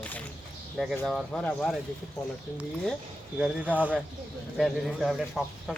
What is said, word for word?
লেগে যাওয়ার পর আবার এদিকে পলিথিন দিয়ে কি করে দিতে হবে, বেঁধে দিতে হবে শক্ত